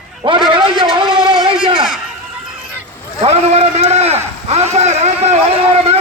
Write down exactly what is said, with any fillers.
ஓடி உழைக்க வலது வர உழைக்க வலது வர மேட ஆப்பா ஆப்பா வலது வர மேட